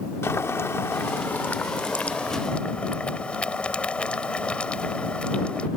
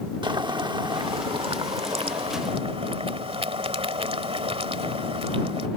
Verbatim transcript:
(no speech)